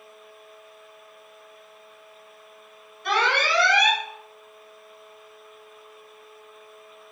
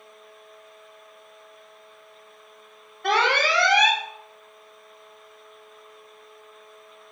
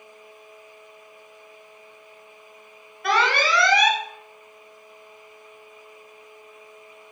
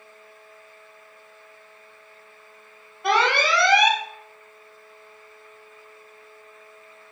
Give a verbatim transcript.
(no speech)